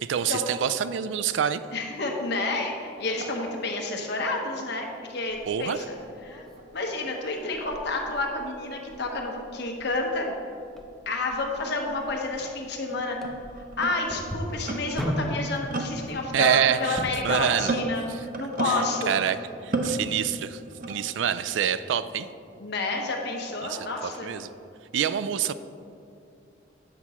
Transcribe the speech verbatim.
Então o System Então, gosta mesmo dos caras, hein? né? E eles estão muito bem assessorados, né? Porque, Porra! pensa, imagina, tu entra em contato lá com a menina que toca no, que canta. Ah, vamos fazer alguma coisa nesse fim de semana. Ah, desculpa, esse mês eu vou estar viajando no System of Down É, pela América mano. Latina. Não posso, Caraca, sinistro. Sinistro, mano. Isso é top, hein? né? Já pensou? Isso é top Nossa. mesmo. E é uma moça